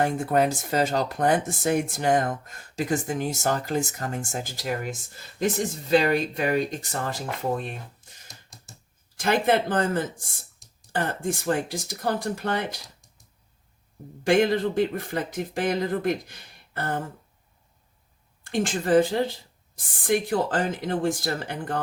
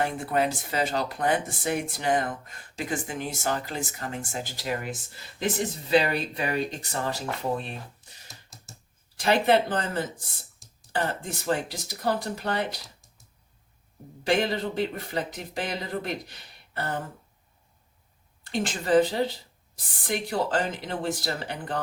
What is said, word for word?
The ground is fertile. Plant the seeds now because the new cycle is coming, Sagittarius. This is very, very exciting for you. Take that moment uh, this week just to contemplate. Be a little bit reflective. Be a little bit um, introverted. Seek your own inner wisdom and guidance.